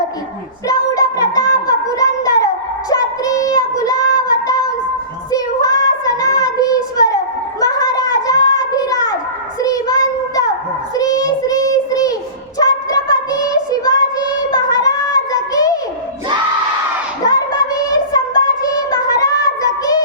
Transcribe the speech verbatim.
प्रौढ प्रताप पुरंदर क्षत्रिय कुलावतंस सिंहासनाधीश्वर महाराजाधिराज श्रीमंत श्री श्री श्री छत्रपती शिवाजी महाराज की जय।